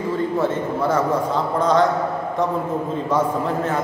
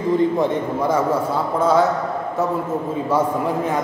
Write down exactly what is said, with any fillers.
दूरी पर एक मरा हुआ सांप पड़ा है, तब उनको पूरी बात समझ में आती